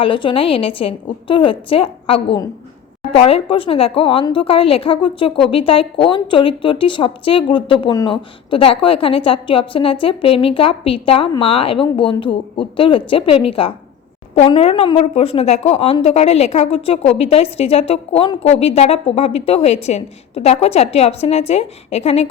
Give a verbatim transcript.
আলোচনায় এনেছেন? উত্তর হচ্ছে আগুন। পরের প্রশ্ন দেখো, অন্ধকারে লেখাগুচ্ছ কবিতায় কোন চরিত্রটি সবচেয়ে গুরুত্বপূর্ণ? তো দেখো এখানে চারটি অপশন আছে, প্রেমিকা, পিতা, মা এবং বন্ধু। উত্তর হচ্ছে প্রেমিকা। পনেরো নম্বর প্রশ্ন দেখো, অন্ধকারে লেখাগুচ্ছ কবিতায় শ্রীজাত কোন কবি দ্বারা প্রভাবিত হয়েছেন? তো দেখো চারটি অপশন আছে, এখানে